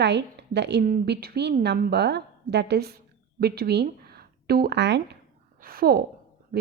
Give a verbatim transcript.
write the in between number, that is between two and four.